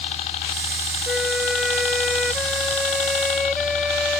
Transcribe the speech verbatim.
(no speech)